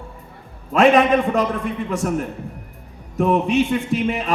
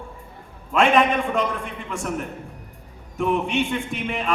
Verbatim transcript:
wide angle photography भी पसंद है, तो वी फिफ्टी में